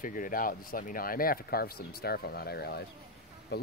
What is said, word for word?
figured it out, just let me know. I may have to carve some styrofoam out, I realize.